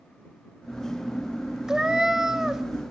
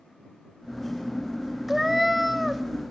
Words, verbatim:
(no speech)